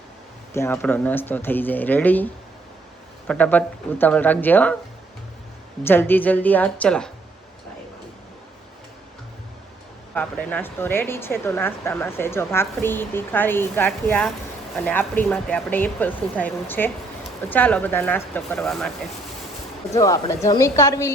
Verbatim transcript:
ત્યાં આપણો નાસ્તો થઈ જાય રેડી. ફટાફટ ઉતાવળ રાખજે હો, જલ્દી જલ્દી આજ ચલા. આપણે નાસ્તો રેડી છે. તો નાસ્તામાં છે જો ભાખરી, તીખારી, ગાંઠિયા અને આપણી માટે આપણે એપલ સુધાર્યું છે. તો ચાલો બધા નાસ્તો કરવા માટે. જો આપણે જમી કારવી